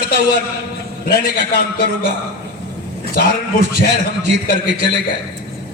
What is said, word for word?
रहने का काम करूंगा। सहारनपुर शहर हम जीत करके चले गए।